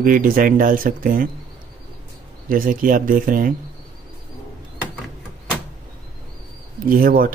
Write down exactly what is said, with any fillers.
भी डिज़ाइन डाल सकते हैं, जैसा कि आप देख रहे हैं। यह है वाटर